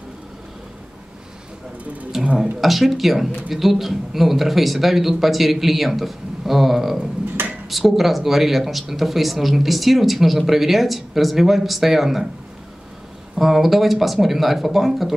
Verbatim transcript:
Ошибки ведут, ну, в интерфейсе, да, ведут к потере клиентов. Сколько раз говорили о том, что интерфейсы нужно тестировать, их нужно проверять, развивать постоянно. Вот давайте посмотрим на Альфа-банк, который